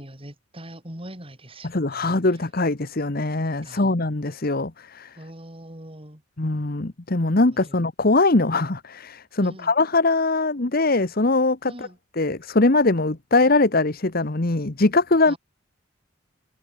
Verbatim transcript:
には絶対思えないですあ、ちょっとよね。ハードル高いですよね。はい。そうなんですよ。うーん。うーん、でもなんかその怖いのは、そのパうん。ワハラで、その方っうん。てそれまでも訴えられたりしてたのに、自覚がは